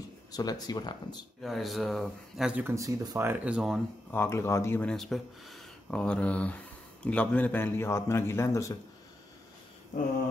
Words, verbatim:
So let's see what happens. Guys, uh, as you can see the fire is on. आग लगा दी है मैंने इस पे और ग्लव्स मैंने पहन लिया, हाथ मेरा गीला है अंदर से।